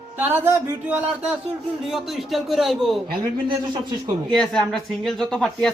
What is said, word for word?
তারা যা বিউটি ওয়ালার তে চুল টুল দিয়ে তো স্টাইল করে আইবো হেলমেট পিনতে তো সব শেষ করব কি আছে আমরা সিঙ্গেল যত পার্টি